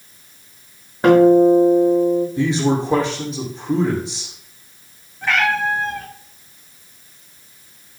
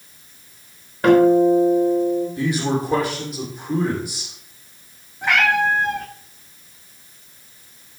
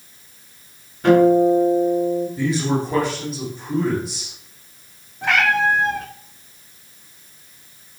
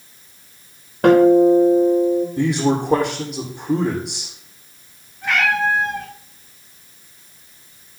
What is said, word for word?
These were questions of prudence.